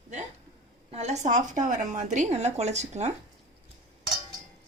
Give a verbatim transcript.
இதை நல்லா சாஃப்டாக வர மாதிரி நல்லா குழச்சிக்கலாம்.